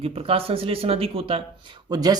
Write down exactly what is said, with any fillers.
क्योंकि प्रकाश संश्लेषण अधिक होता है। और जैसे